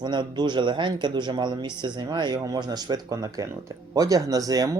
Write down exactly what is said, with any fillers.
Воно дуже легеньке, дуже мало місця займає, його можна швидко накинути. Одяг на зиму